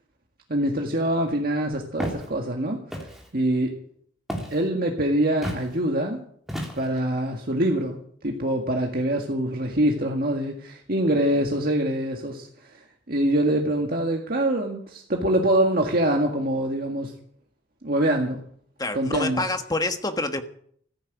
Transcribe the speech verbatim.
administración, finanzas, todas esas cosas, ¿no? Y él me pedía ayuda para su libro, tipo para que vea sus registros, ¿no? De ingresos, egresos. Y yo le he preguntado, de, claro, te, le puedo dar una ojeada, ¿no? Como, digamos, hueveando. Claro, tonteando. No me pagas por esto, pero te